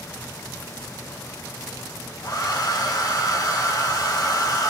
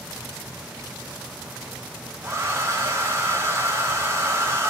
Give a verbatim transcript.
(no speech)